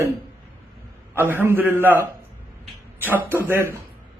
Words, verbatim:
আলহামদুলিল্লাহ ছাত্রদের